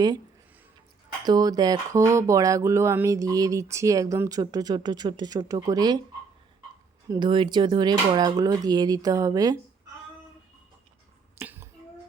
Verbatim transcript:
তো দেখো বড়াগুলো আমি দিয়ে দিচ্ছি একদম ছোট ছোট ছোট ছোট করে। ধৈর্য ধরে বড়াগুলো দিয়ে দিতে হবে।